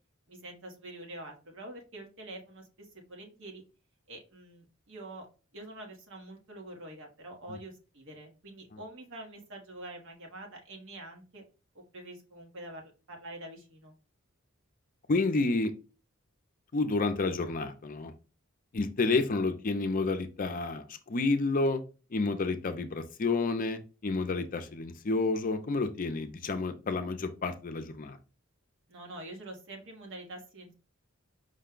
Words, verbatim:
Mi senta superiore o altro, proprio perché ho il telefono spesso e volentieri e, mhmm, io io sono una persona molto logorroica, però Mh. odio scrivere, quindi Mh. o mi fai un messaggio vocale o una chiamata e neanche, o preferisco comunque da parl parlare da vicino. Quindi tu durante la giornata, no, il telefono lo tieni in modalità squillo, in modalità vibrazione, in modalità silenzioso, come lo tieni diciamo per la maggior parte della giornata? No, no, io ce l'ho sempre in modalità silenz